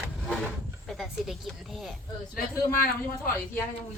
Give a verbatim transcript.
ไปแต่สิได้กินแท้เออแล้วถือมาแล้วมันจะมาถอดอยู่เที่ยงยังมี